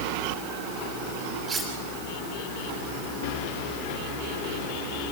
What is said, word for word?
(no speech)